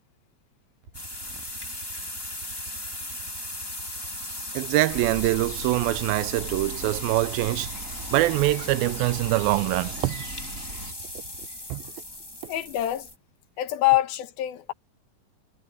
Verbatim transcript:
Exactly, and they look so much nicer too. It's a small change, but it makes a difference in the long run. It does. It's about shifting